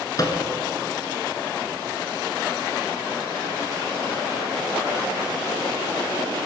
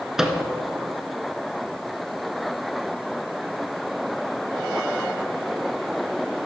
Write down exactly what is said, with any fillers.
(no speech)